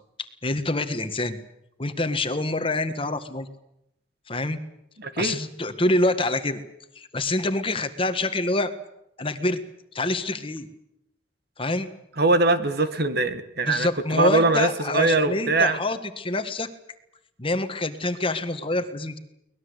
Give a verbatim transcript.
هي دي طبيعه الانسان، وانت مش اول مره يعني تعرف مامتك، فاهم؟ اكيد. اصل طول الوقت على كده، بس انت ممكن خدتها بشكل اللي هو انا كبرت، بتعلي صوتك ليه؟ فاهم؟ هو ده بقى بالظبط اللي مضايقني، يعني انا بالظبط. كنت ما بقعد هو اقول انت انا لسه صغير علشان انت وبتاع. حاطط في نفسك ان هي ممكن كانت بتعمل كده عشان انا صغير، فلازم